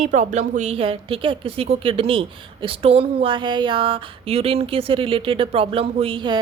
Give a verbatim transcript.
problem हुई है, ठीक है, किसी को किडनी स्टोन हुआ है या यूरिन के से रिलेटेड प्रॉब्लम हुई है